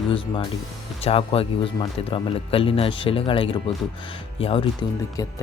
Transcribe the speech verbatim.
Use ಮಾಡಿ ಚಾಕು ಆಗಿ ಯೂಸ್ ಮಾಡ್ತಿದ್ರು. ಆಮೇಲೆ ಕಲ್ಲಿನ ಶಿಲೆಗಳಾಗಿರ್ಬೋದು ಯಾವ ರೀತಿ ಒಂದು ಕೆತ್ತ